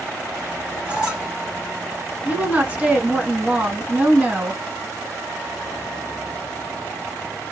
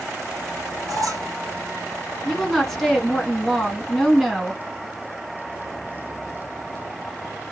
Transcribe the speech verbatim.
You will not stay at Morton long, no, no.